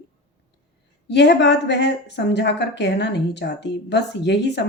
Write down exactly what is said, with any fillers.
यह बात वह समझाकर कहना नहीं चाहती, बस यही